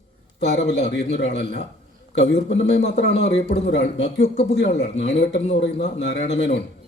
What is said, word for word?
താരമല്ല, അറിയുന്ന ഒരാളല്ല. കവിയൂർ പൊന്നമ്മയെ മാത്രമാണ് അറിയപ്പെടുന്ന ഒരാൾ. ബാക്കിയൊക്കെ പുതിയ ആളാണ്. നാണുവേട്ടൻ എന്ന് പറയുന്ന നാരായണ മേനോൻ